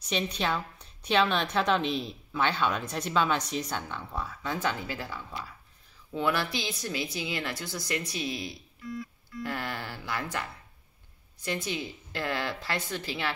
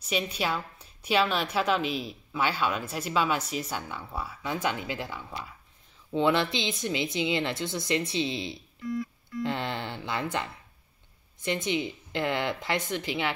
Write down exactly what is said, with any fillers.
先挑挑呢，挑到你买好了，你才去慢慢欣赏兰花，兰长里面的兰花。我呢，第一次没经验呢，就是先去呃兰长，先去呃拍视频啊。